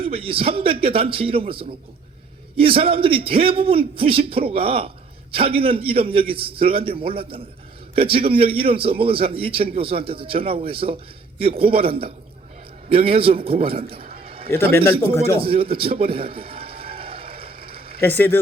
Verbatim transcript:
이 삼백 개 단체 이름을 써놓고 이 사람들이 대부분 구십 퍼센트가 자기는 이름 여기 들어간지 몰랐다는 거야. 그러니까 지금 여기 이름 써먹은 사람 이천 교수한테도 전화하고 해서 이게 고발한다고. 명예훼손 고발한다고. 일단 맨날 뻥하죠. 저것도 처벌해야 돼. 헤세드